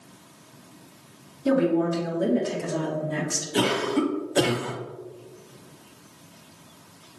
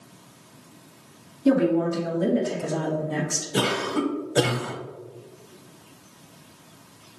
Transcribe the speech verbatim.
You'll be wanting a lunatic asylum next.